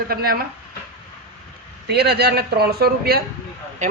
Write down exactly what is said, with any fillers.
તમને આમાં તેર હજાર ને ત્રણસો રૂપિયા